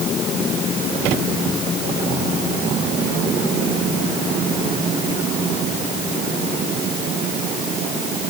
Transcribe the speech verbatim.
(no speech)